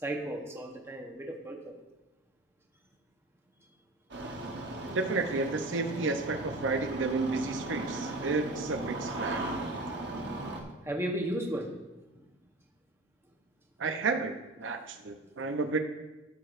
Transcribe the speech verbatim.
sidewalks all the time, a bit of culture. Definitely, and the safety aspect of riding them in busy streets, it's a mixed bag. Have you ever used one? I haven't actually. I'm a bit